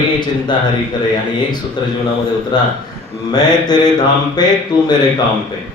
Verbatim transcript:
चिंता हरी करे आणि एक सूत्र जीवनामध्ये उतरा, मैं तेरे धाम पे तू मेरे काम पे.